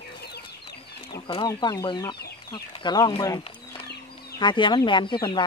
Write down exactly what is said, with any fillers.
ก็ลองฟังเบิ่งเนาะก็ลองเบิ่งหาเทียมันแมนคือเพิ่นว่า